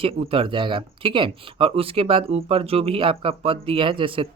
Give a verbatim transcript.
उतर जाएगा, ठीक है। और उसके बाद ऊपर जो भी आपका पद दिया है, जैसे